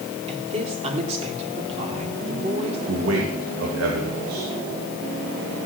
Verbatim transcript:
And this unexpected reply, the boy's weight of evidence.